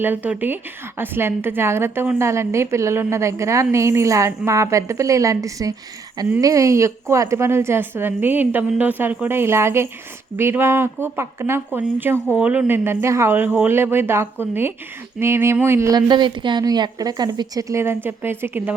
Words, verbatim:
పిల్లలతోటి అసలు ఎంత జాగ్రత్తగా ఉండాలండి పిల్లలు ఉన్న దగ్గర. నేను ఇలా మా పెద్ద పిల్ల ఇలాంటి అన్నీ ఎక్కువ అతి పనులు చేస్తుందండి. ఇంతకుముందు ఒకసారి కూడా ఇలాగే బీరువాకు పక్కన కొంచెం హోల్ ఉండిందండి, హోల్లో పోయి దాక్కుంది. నేనేమో ఇల్లంతా వెతికాను, ఎక్కడ కనిపించట్లేదని చెప్పేసి కింద